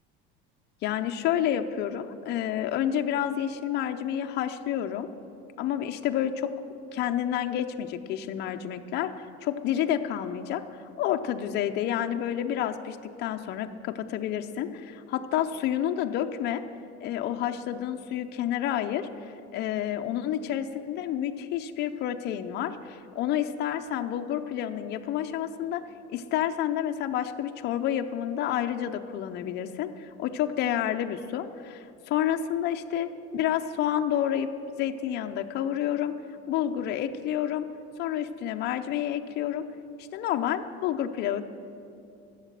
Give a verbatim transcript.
Yani şöyle yapıyorum. Eee, önce biraz yeşil mercimeği haşlıyorum. Ama işte böyle çok kendinden geçmeyecek yeşil mercimekler. Çok diri de kalmayacak. Orta düzeyde, yani böyle biraz piştikten sonra kapatabilirsin. Hatta suyunu da dökme. Eee, o haşladığın suyu kenara ayır. Eee, onun içerisinde müthiş bir protein var. Onu istersen bulgur pilavının yapım aşamasında, istersen de mesela başka bir çorba yapımında ayrıca da kullanabilirsin. O çok değerli bir su. Sonrasında işte biraz soğan doğrayıp zeytinyağında kavuruyorum. Bulguru ekliyorum. Sonra üstüne mercimeği ekliyorum. İşte normal bulgur pilavı.